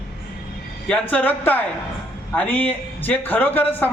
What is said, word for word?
यांचं रक्त आहे आणि जे खरोखरच